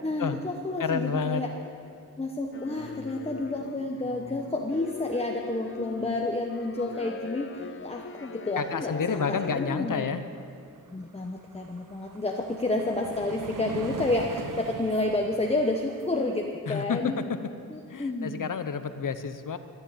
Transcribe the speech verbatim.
Nah, Wah, itu aku langsung keren jadi banget. kayak, langsung, "Wah, ternyata dulu aku yang gagal, kok bisa ya ada peluang-peluang baru yang muncul kayak gini ke aku," gitu. Aku Kakak nggak sendiri sangka bahkan nggak nyangka sebelumnya. ya? Bener banget, Kak, bener banget. Nggak kepikiran sama sekali sih, Kak, dulu kayak dapat nilai bagus aja udah syukur gitu kan. Mhm. Nah, sekarang udah dapet beasiswa